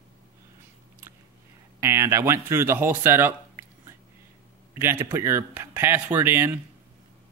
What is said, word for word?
And I went through the whole setup. You're going to have to put your password in.